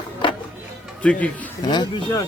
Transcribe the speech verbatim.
তুই কি হ্যাঁ